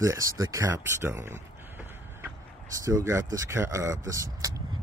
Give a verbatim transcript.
this, the capstone. Still got this, ca uh, this